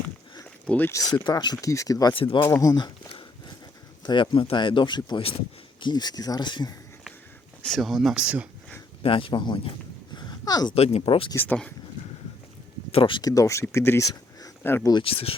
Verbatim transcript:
Були часи та, що київські двадцять два вагона. Та я пам'ятаю, довший поїзд. Київський, зараз він всього на всього п'ять вагонів. А зато Дніпровський став трошки довший, підріс. Теж були часи, що